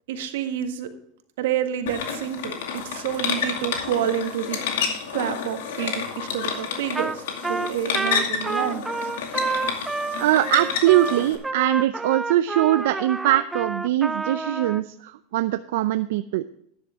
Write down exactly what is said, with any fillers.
History is rarely that simple. It's so easy to fall into the trap of reading historical figures through a narrative lens. Uh, absolutely, and it's also showed the impact of these decisions on the common people.